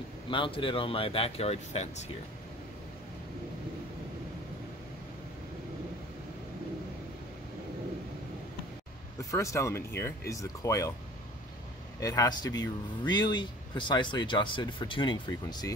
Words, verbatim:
mounted it on my backyard fence here. The first element here is the coil. It has to be really precisely adjusted for tuning frequency